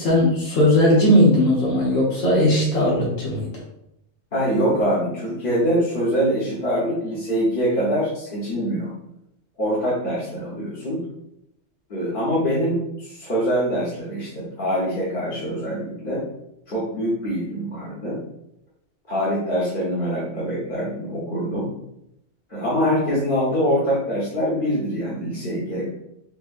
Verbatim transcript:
Sen sözelci miydin o zaman yoksa eşit ağırlıkçı mıydın? Ha yok abi. Türkiye'de sözel eşit ağırlık lise ikiye kadar seçilmiyor. Ortak dersler alıyorsun. Ee, ama benim sözel derslere işte tarihe karşı özellikle çok büyük bir ilgim vardı. Tarih derslerini merakla beklerdim, okurdum. Ee, Ama herkesin aldığı ortak dersler birdir yani lise ikiye